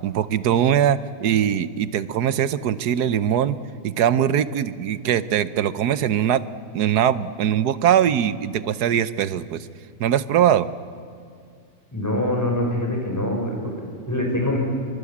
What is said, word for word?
un poquito húmeda y, y te comes eso con chile, limón y queda muy rico y, y que te, te lo comes en una, en una, en un bocado y, y te cuesta diez pesos, pues. ¿No lo has probado? No, no, no, fíjate que no, le tengo